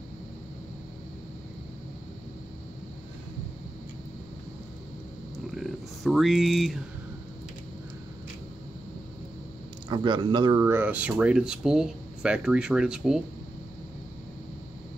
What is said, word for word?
Three. I've got another uh, serrated spool, factory serrated spool.